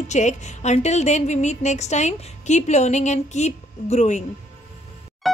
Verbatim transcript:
check. Until then, we meet next time. Keep learning and keep growing.